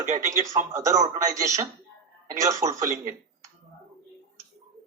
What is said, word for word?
getting it from other organization and you are fulfilling it.